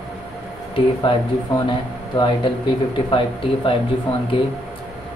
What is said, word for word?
T five G phone है। तो itel P fifty five T five G phone की